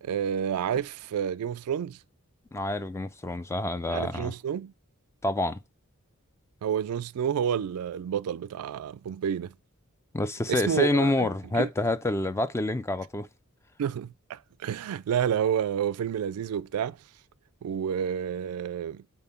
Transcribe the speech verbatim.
آه عارف جيم اوف ثرونز؟ عارف جيم اوف ثرونز عارف ده. جون سنو؟ طبعا. هو جون سنو هو ال- البطل بتاع بومبي ده. بس سي اسمه نو مور، هات هات ال- ابعت لي اللينك على طول. لا لا، هو هو فيلم لذيذ وبتاع. و